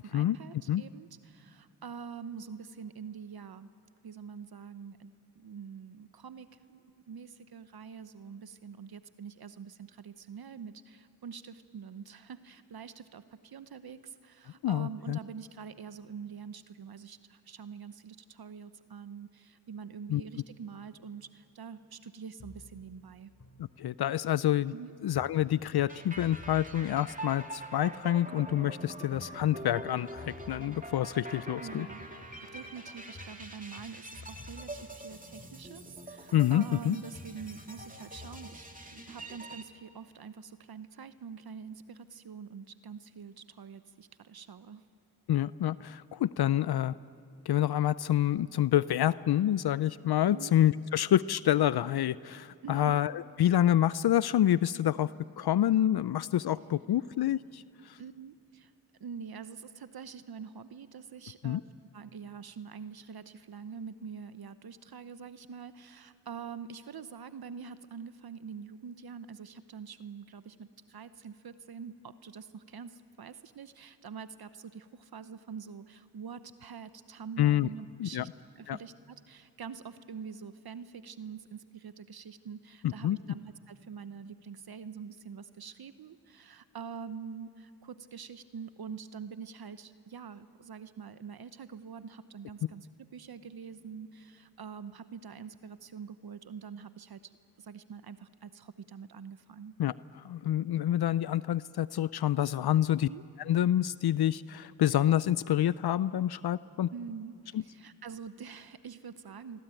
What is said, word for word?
auf'm Mhm, iPad mhm. eben, ähm, so 'n bisschen in die, ja, wie soll man sagen, äh, hm, Comic-mäßige Reihe so 'n bisschen und jetzt bin ich eher so 'n bisschen traditionell mit Buntstiften und Bleistift auf Papier unterwegs. Ah, Ähm, und okay. da bin ich grade eher so im Lernstudium. Also, ich t schaue mir ganz viele Tutorials an, wie man irgendwie Mhm. richtig malt und da studiere ich so 'n bisschen nebenbei. Okay, da ist also, Mhm. sagen wir, die kreative Entfaltung erst mal zweitrangig und du möchtest dir das Handwerk aneignen, bevor es richtig losgeht. Genau, definitiv. Ich glaube, beim Malen ist es auch relativ viel Technisches. Mhm, Ähm, mhm. deswegen muss ich halt schauen. Ich habe ganz, ganz viel oft einfach so kleine Zeichnungen, kleine Inspirationen und ganz viel Tutorials, die ich grade schaue. Ja, ja. Gut, dann, äh, gehen wir noch einmal zum zum Bewerten, sage ich mal, zum zur Schriftstellerei. Äh, Mhm. wie lange machst du das schon? Wie bist du darauf gekommen? Machst du's auch beruflich? Mhm. Ne, also, es ist tatsächlich nur ein Hobby, das ich, äh, Mhm. ja, schon eigentlich relativ lange mit mir, ja, durchtrage, sage ich mal. Ähm, ich würde sagen, bei mir hat's angefangen in den Jugendjahren. Also, ich habe dann schon, glaube ich, mit dreizehn, vierzehn ob du das noch kennst, weiß ich nicht. Damals gab's so die Hochphase von so Wattpad, Tumblr, Mhm. wo man Ja, Geschichten ja. veröffentlicht hat. Ganz oft irgendwie so Fanfictions, inspirierte Geschichten. Da habe Mhm, ich mhm. damals halt für meine Lieblingsserien so 'n bisschen was geschrieben, ähm, Kurzgeschichten. Und dann bin ich halt, ja, sage ich mal, immer älter geworden, habe dann ganz, Mhm. ganz viele Bücher gelesen, ähm, habe mir da Inspiration geholt und dann habe ich halt, sage ich mal, einfach als Hobby damit angefangen. Ja, ähm, wenn wir da in die Anfangszeit zurückschauen, was waren so die Mhm. Fandoms, die dich besonders inspiriert haben beim Schreiben von Mhm. Fanfictions? Also, d ich würde sagen